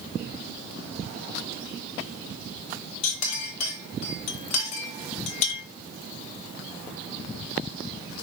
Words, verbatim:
(no speech)